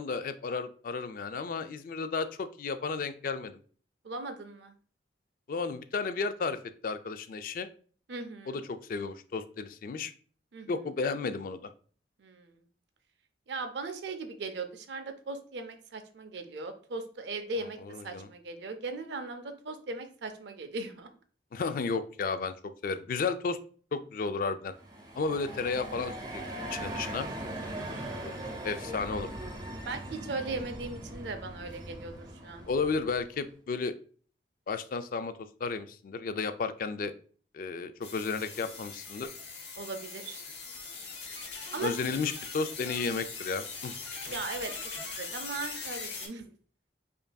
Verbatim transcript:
da hep arar, ararım yani ama İzmir'de daha çok iyi yapana denk gelmedim. Bulamadın mı? Bulamadım. Bir tane bir yer tarif etti arkadaşın eşi. Hı O da hı. çok seviyormuş. Tost delisiymiş. Hı Yok, hı. bu beğenmedim onu da. Hmm. Ya bana şey gibi geliyor. Dışarıda tost yemek saçma geliyor. Tostu evde Aa, yemek de olur mu saçma canım? geliyor. Genel anlamda tost yemek saçma geliyor. Yok ya, ben çok severim. Güzel tost çok güzel olur harbiden. Ama böyle tereyağı falan süreceksin içine dışına. Efsane olur. Belki hiç öyle yemediğim için de bana öyle geliyordur şu an. Olabilir, belki böyle baştan sağma tostlar yemişsindir. Ya da yaparken de e, çok özenerek yapmamışsındır. Olabilir. Ama Özenilmiş bir tost en iyi yemektir ya. ya evet çok güzel ama şöyle diyeyim.